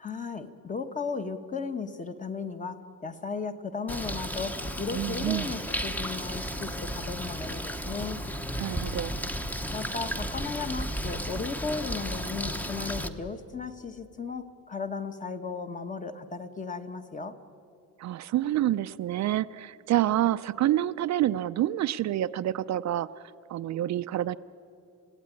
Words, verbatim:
はい。老化をゆっくりにするためには、野菜や果物など、色とりどりの食品を意識して食べるのがいいですね。はい。と、また、魚やナッツ、オリーブオイルのように含まれる良質な脂質も体の細胞を守る働きがありますよ。あ、そうなんですね。じゃあ、魚を食べるならどんな種類や食べ方が、あの、より体に